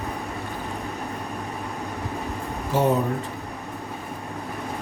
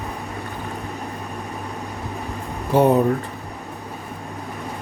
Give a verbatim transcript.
called